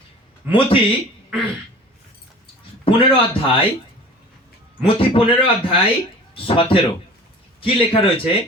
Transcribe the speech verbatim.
মথি পনেরো অধ্যায় মথি পনেরো অধ্যায় সতেরো কি লেখা রয়েছে?